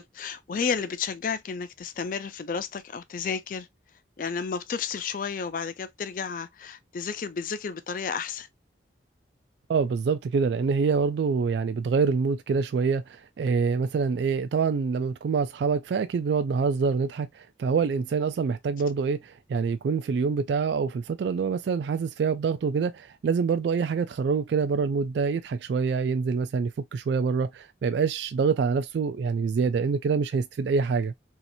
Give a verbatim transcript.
وهي اللي بتشجّعك إنك تستمر في دراستك أو تذاكر، يعني لمّا بتفصل شوية وبعد كده بترجع تذاكر، بتذاكر بطريقة أحسن. آه، بالضبط كده، لإن هي برضه يعني بتغيّر الmood كده شوية. آآ مثلًا إيه، طبعًا لمّا بتكون مع أصحابك فأكيد بنقعد نهزر، نضحك، فهو الإنسان أصلًا محتاج برضه إيه، يعني يكون في اليوم بتاعه أو في الفترة اللي هو مثلًا حاسس فيها بضغط وكده، لازم برضه أي حاجة تخرّجه كده برّه الmood ده، يضحك شوية، ينزل مثلًا يفُك شوية برّه، ما يبقاش ضاغط على نَفْسه يعني بزيادة، لإن كده مش هيستفيد أي حاجة.